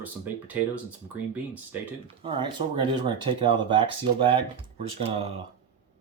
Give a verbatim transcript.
some baked potatoes and some green beans. Stay tuned. All right, so what we're gonna do is we're gonna take it out of the vac seal bag. We're just gonna